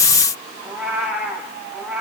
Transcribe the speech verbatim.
(no speech)